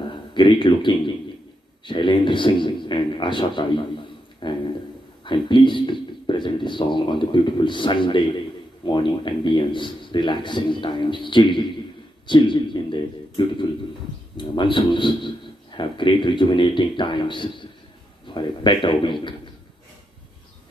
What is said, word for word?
great looking Shailendra Singh and Asha Tai, and I'm pleased to present this song on the beautiful Sunday morning ambience, relaxing times, chill, chill in the beautiful uh, monsoons, have great rejuvenating times for a better week.